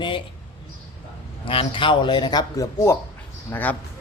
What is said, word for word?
นี่งานเข้าเลยนะครับเกือบอ้วกนะครับ